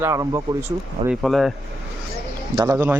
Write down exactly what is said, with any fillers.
আৰম্ভ কৰিছোঁ আৰু এইফালে দাদাজন